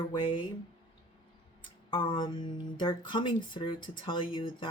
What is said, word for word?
way. Um, they're coming through to tell you that